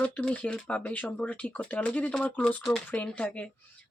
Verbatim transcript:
তুমি হেল্প পাবে সম্পর্কটা ঠিক করতে গেলে। যদি তোমার ক্লোজ ক্লোজ ফ্রেন্ড থাকে